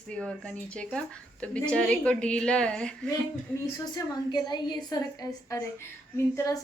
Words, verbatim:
और का नीचे का तो बेचारे को ढीला है। मैं मीशो से मांग के लाई ये सर, अरे मिंत्रा से